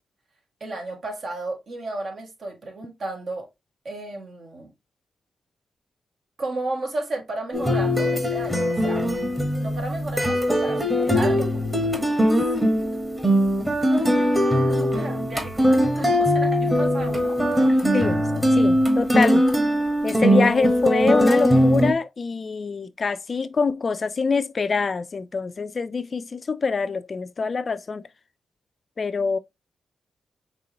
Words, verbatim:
el año pasado y ahora me estoy preguntando em, cómo vamos a hacer para mejorarlo este año. O sea, no para mejorarlo, sino para mejorarlo. Sí, sí, total. Este viaje fue una locura y casi con cosas inesperadas, entonces es difícil superarlo, tienes toda la razón, pero